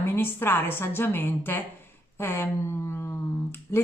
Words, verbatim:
amministrare saggiamente ehm, le